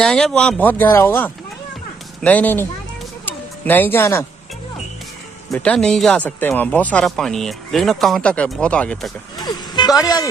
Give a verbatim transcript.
जाएंगे, वहाँ बहुत गहरा होगा। नहीं नहीं नहीं नहीं जाना बेटा, नहीं जा सकते, वहाँ बहुत सारा पानी है। देखना कहाँ तक है, बहुत आगे तक है। गाड़ी आ गई।